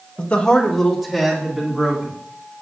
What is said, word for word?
But the heart of little Ted had been broken.